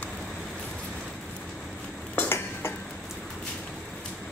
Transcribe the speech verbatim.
(no speech)